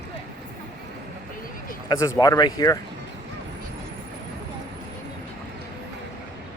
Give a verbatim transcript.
As there's water right here.